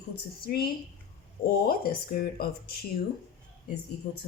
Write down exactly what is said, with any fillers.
equal to three, or the square root of q is equal to